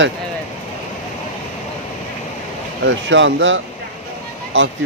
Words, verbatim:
Evet. Evet. Evet, şu anda aktif.